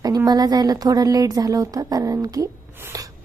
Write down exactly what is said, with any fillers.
आणि मला जायला थोडं लेट झालं होतं कारण की